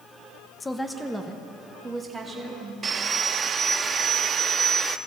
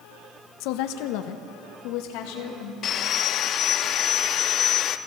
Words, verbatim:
Sylvester Lovett, who was cashier.